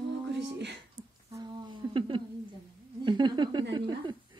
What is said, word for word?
苦しい。ああ、まあいいんじゃない。何が？